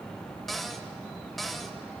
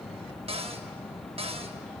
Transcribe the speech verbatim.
(no speech)